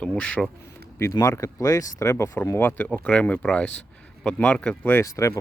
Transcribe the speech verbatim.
тому що під маркетплейс треба формувати окремий прайс. Під маркетплейс треба